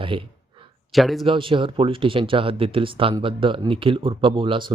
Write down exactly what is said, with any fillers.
आहे. चाळीसगाव शहर पोलीस स्टेशनच्या हद्दीतील स्थानबद्ध निखिल उर्फ भोला